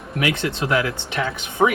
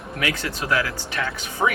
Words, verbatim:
makes it so that it's tax-free.